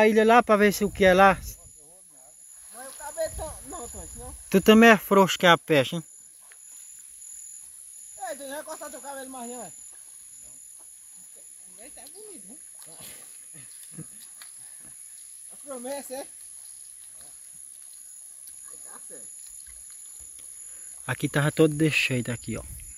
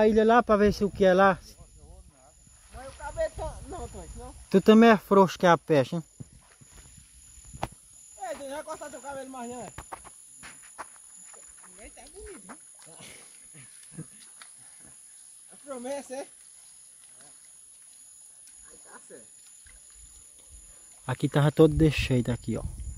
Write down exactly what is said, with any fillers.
A ilha lá pra ver se o que é lá. Mas o cabelo não, Tonte, não. Tu também é frouxo que é a peste, hein? É, tu vai cortar teu cabelo mais, não é? Ninguém tá bonito, né? A promessa, é? Aqui tava todo descheio aqui, ó.